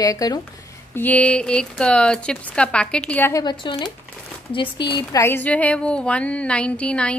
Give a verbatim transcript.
Share करूं। ये एक चिप्स का पैकेट लिया है बच्चों ने, जिसकी प्राइस जो है वो वन नाइन्टी नाइन